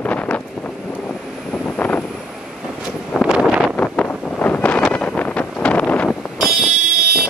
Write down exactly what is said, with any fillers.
(no speech)